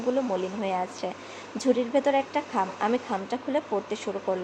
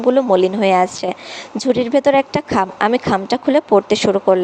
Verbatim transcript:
গুলো মলিন হয়ে আছে। ঝুড়ির ভেতর একটা খাম, আমি খামটা খুলে পড়তে শুরু করলাম।